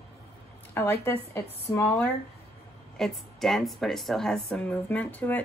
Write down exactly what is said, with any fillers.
I like this. It's smaller, it's dense, but it still has some movement to it.